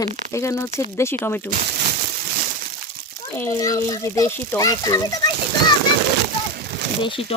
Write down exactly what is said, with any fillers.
এখানে হচ্ছে দেশি টমেটো, এই যে দেশি টমেটো, দেশি